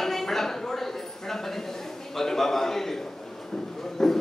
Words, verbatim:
madam madam ಬನ್ನಿ ಬನ್ನಿ ಬಾಬಾ